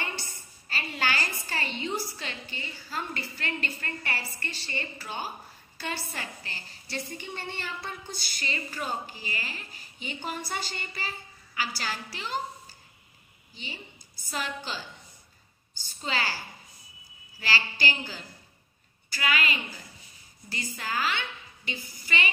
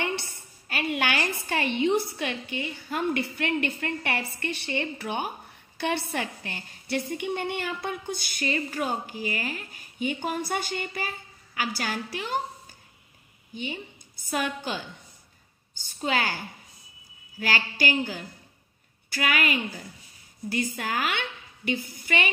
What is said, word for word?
Points and lines का use करके हम डिफरेंट डिफरेंट टाइप्स के शेप ड्रॉ कर सकते हैं। जैसे कि मैंने यहाँ पर कुछ शेप ड्रॉ किए हैं। ये कौन सा शेप है आप जानते हो? ये circle, square, rectangle, triangle, these are different